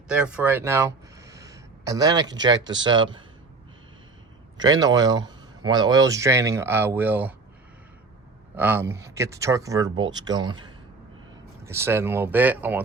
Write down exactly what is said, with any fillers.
there for right now. And then I can jack this up, drain the oil. While the oil is draining, I will um, get the torque converter bolts going. Like I said, in a little bit, I want